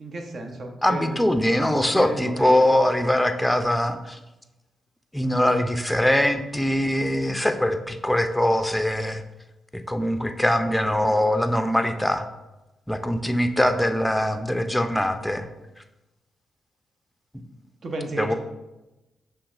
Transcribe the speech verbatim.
In che senso? Abitudini, non lo so, tipo arrivare a casa in orari differenti, sai quelle piccole cose che comunque cambiano la normalità, la continuità del- delle giornate. Tu pensi che Devo-